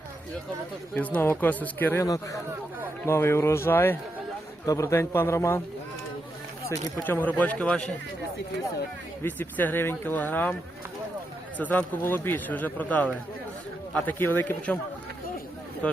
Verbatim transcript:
І знову Косівський ринок, новий урожай. Добрий день, пан Роман. Сьогодні по чому грибочки ваші? двісті п'ятдесят гривень кілограм. Це зранку було більше, вже продали. А такі великі по чому?